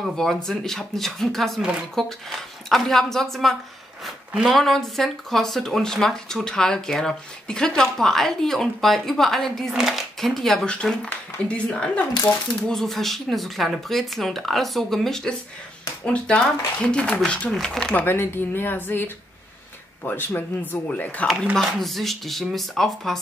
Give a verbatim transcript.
geworden sind. Ich habe nicht auf den Kassenbon geguckt, aber die haben sonst immer neunundneunzig Cent gekostet und ich mag die total gerne. Die kriegt ihr auch bei Aldi und bei überall in diesen, kennt ihr ja bestimmt, in diesen anderen Boxen, wo so verschiedene so kleine Brezeln und alles so gemischt ist. Und da kennt ihr die bestimmt. Guck mal, wenn ihr die näher seht. Boah, die schmecken so lecker, aber die machen süchtig. Ihr müsst aufpassen.